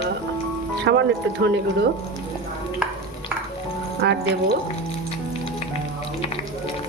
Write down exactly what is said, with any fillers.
সামান্য একটু ধনে গুঁড়ো আর দেব